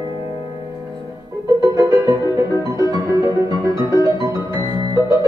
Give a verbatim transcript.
(no speech)